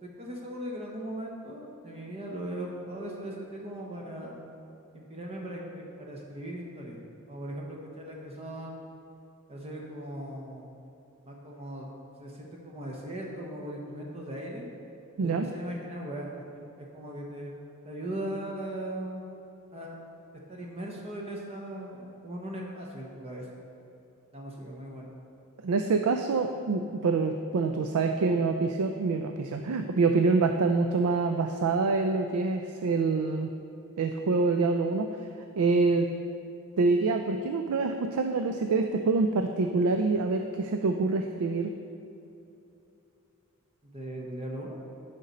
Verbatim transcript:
Estoy casi seguro de que en algún momento de mi vida lo he ocupado ese D C T como para inspirarme para, escri- para escribir historias. O por ejemplo, escuchar las que son canciones como, más como, se sienten como desierto, como con instrumentos de aire. Y te ¿Ya? empiezas a imaginar, weón, ¿cachai? Es como que te, te ayuda a estar inmerso en esa, como en un espacio en tu cabeza. La música, muy buena. En ese caso, pero bueno, tú sabes que mi opinión, mi opinión, mi opinión va a estar mucho más basada en lo que es el, el juego del Diablo uno. Eh, te diría, ¿por qué no pruebas escuchando la música de este juego en particular y a ver qué se te ocurre escribir? De, de